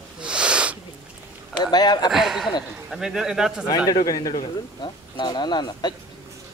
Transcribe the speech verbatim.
ভাই আপনার পিছনে আসেন। আমি এদের এদের আচ্ছা না না না না